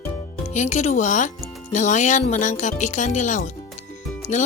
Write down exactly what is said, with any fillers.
Yang kedua, nelayan menangkap ikan di laut.